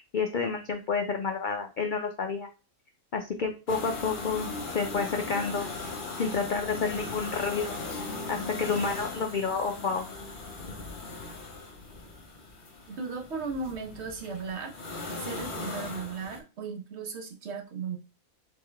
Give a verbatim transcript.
y esta dimensión puede ser malvada. Él no lo sabía. Así que poco a poco se fue acercando sin tratar de hacer ningún ruido, hasta que el humano lo miró ojo a ojo. Dudó por un momento si hablar, si era el primero en hablar o incluso siquiera comunicar.